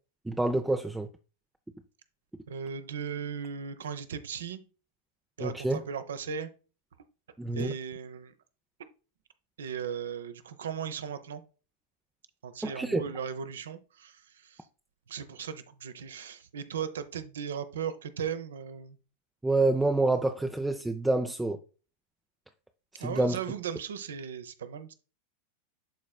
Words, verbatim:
Il parle de quoi ce son? Euh, de quand ils étaient petits, ils Ok. racontent un peu leur passé Mhm. et, et euh, du coup comment ils sont maintenant. Enfin, tu sais, Ok. en gros, leur évolution. C'est pour ça du coup que je kiffe. Et toi, t'as peut-être des rappeurs que t'aimes euh, Ouais, moi, mon rappeur préféré, c'est Damso. Ah C'est ouais, Damso. j'avoue que Damso, c'est c'est pas mal.